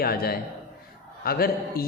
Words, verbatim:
आ जाए। अगर